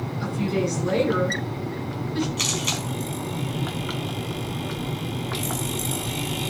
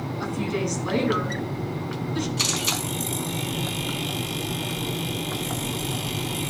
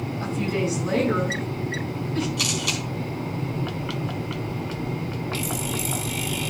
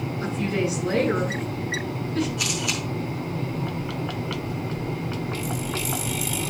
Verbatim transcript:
A few days later,